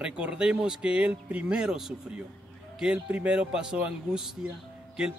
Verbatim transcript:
Recordemos que Él primero sufrió, que Él primero pasó angustia, que Él